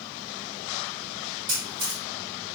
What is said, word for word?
(no speech)